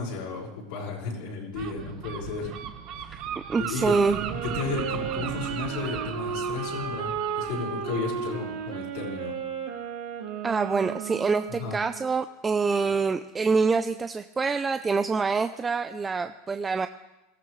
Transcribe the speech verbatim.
demasiado ocupada en el día, no puede ser. Sí. ¿Qué te hace, cómo, cómo funciona eso de, de maestra sombra? Es que nunca había escuchado con el término. Ah, bueno, sí, en este Ajá. caso, eh, el niño asiste a su escuela, tiene su maestra, la, pues la maestra